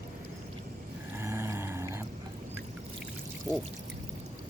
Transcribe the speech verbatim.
โอ้